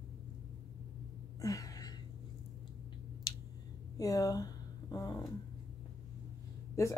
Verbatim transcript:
yeah, um, this